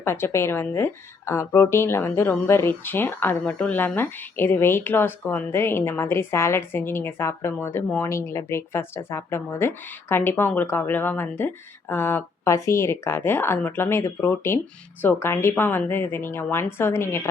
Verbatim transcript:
பச்சைப்பயிறு வந்து ப்ரோட்டீனில் வந்து ரொம்ப ரிச்சு. அது மட்டும் இல்லாமல் இது வெயிட் லாஸ்க்கு வந்து இந்த மாதிரி சாலட் செஞ்சு நீங்கள் சாப்பிடும் போது மார்னிங்கில் பிரேக்ஃபாஸ்ட்டை சாப்பிடும் போது கண்டிப்பாக உங்களுக்கு அவ்வளோவா வந்து பசி இருக்காது. அது மட்டும் இல்லாமல் இது ப்ரோட்டீன். ஸோ கண்டிப்பாக வந்து இது நீங்கள் ஒன்ஸாவது நீங்கள்